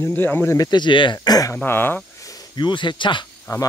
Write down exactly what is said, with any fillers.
년도에 아무래도 멧돼지에 아마 유세차 아마